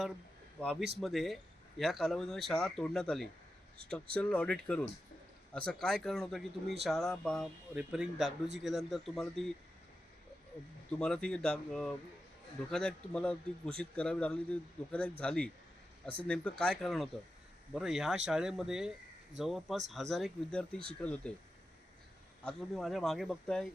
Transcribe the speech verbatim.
हजार बावीसमध्ये ह्या कालावधीमध्ये शाळा तोडण्यात आली स्ट्रक्चरल ऑडिट करून. असं काय कारण होतं की तुम्ही शाळा बा रिपेरिंग डागडुजी केल्यानंतर तुम्हाला ती तुम्हाला ती डाग धोकादायक तुम्हाला ती घोषित करावी लागली, ती धोकादायक झाली, असं नेमकं काय कारण होतं? बरं, ह्या शाळेमध्ये जवळपास हजार एक विद्यार्थी शिकत होते. आता तुम्ही माझ्या मागे बघताय